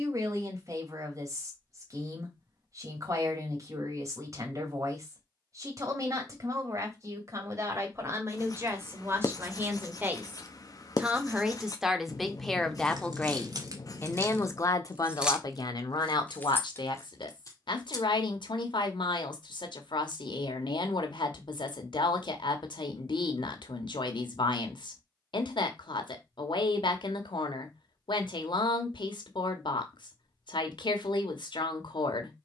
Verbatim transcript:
Are you really in favor of this scheme? She inquired in a curiously tender voice. She told me not to come over after you come without I put on my new dress and washed my hands and face. Tom hurried to start his big pair of dapple grays, and Nan was glad to bundle up again and run out to watch the exodus. After riding twenty-five miles through such a frosty air, Nan would have had to possess a delicate appetite indeed not to enjoy these viands. Into that closet, away back in the corner, went a long pasteboard box, tied carefully with strong cord.